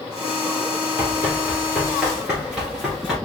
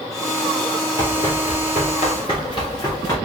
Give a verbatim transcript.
(no speech)